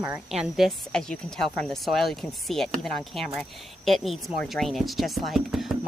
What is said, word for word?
And this, as you can tell from the soil, you can see it even on camera, it needs more drainage, just like